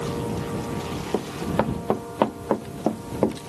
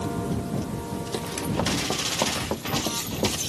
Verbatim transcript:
(no speech)